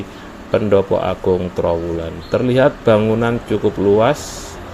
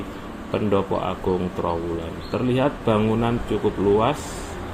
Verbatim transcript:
Pendopo Agung Trowulan. Terlihat bangunan cukup luas